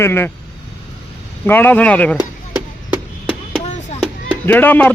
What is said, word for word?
ਨੇ ਗਾਣਾ ਸੁਣਾ ਦੇ ਫਿਰ ਜਿਹੜਾ ਮਰ